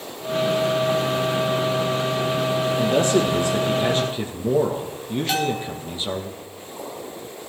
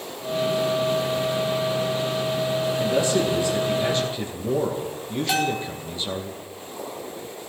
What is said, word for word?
And thus it is that the adjective moral usually accompanies our